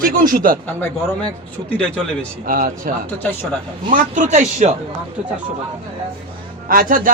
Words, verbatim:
চিকন সুতার কারণ ভাই গরমে সুতিটাই চলে বেশি। আচ্ছা মাত্র চারশো টাকা, মাত্র চারশো, মাত্র চারশো টাকা। আচ্ছা